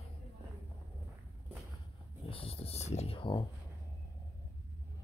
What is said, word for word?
This is the city hall.